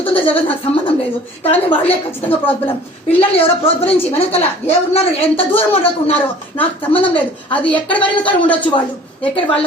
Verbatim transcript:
జగన్ నాకు సంబంధం లేదు, కానీ వాళ్ళే ఖచ్చితంగా ప్రోత్బలం. పిల్లల్ని ఎవరో ప్రోత్బలించి వెనకాల ఏ ఉన్నారు, ఎంత దూరం ఉండకు ఉన్నారో నాకు సంబంధం లేదు. అది ఎక్కడ వెనకాల ఉండొచ్చు, వాళ్ళు ఎక్కడ వాళ్ళ